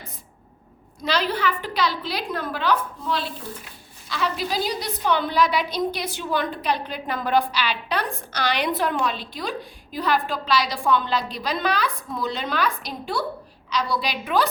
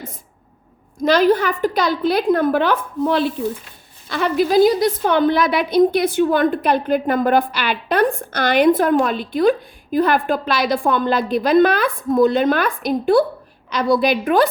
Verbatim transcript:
Now you have to calculate number of molecules. I have given you this formula that in case you want to calculate number of atoms, ions or molecule, you have to apply the formula given mass, molar mass into Avogadro's